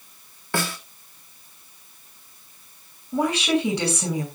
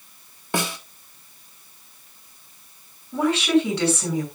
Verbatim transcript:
Why should he dissimulate?